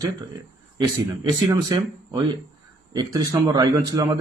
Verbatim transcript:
AC name AC name same ওই একত্রিশ নম্বর রায়গঞ্জ ছিল আমাদের।